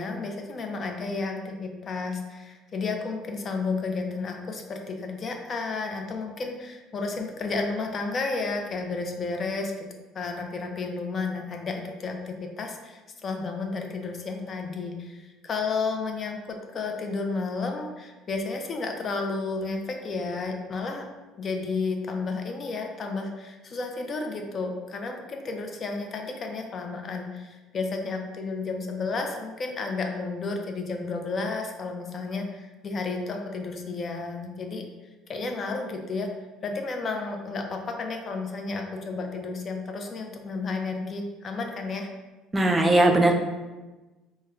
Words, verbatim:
Biasanya memang ada ya aktivitas. Jadi aku mungkin sambung kegiatan aku seperti kerjaan atau mungkin ngurusin pekerjaan rumah tangga ya, kayak beres-beres gitu kan, rapi-rapiin rumah. Nah, ada gitu aktivitas setelah bangun dari tidur siang tadi. Kalau menyangkut ke tidur malam, biasanya sih nggak terlalu ngefek ya, malah jadi tambah ini ya, tambah susah tidur gitu. Karena mungkin tidur siangnya tadi kan ya kelamaan. Biasanya aku tidur jam sebelas mungkin agak mundur jadi jam dua belas kalau misalnya di hari itu aku tidur siang. Jadi kayaknya ngaruh gitu ya. Berarti memang nggak apa-apa kan ya kalau misalnya aku coba tidur siang terus nih untuk nambah energi, aman kan ya? Nah, iya benar